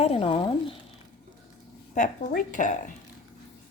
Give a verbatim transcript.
Adding on paprika.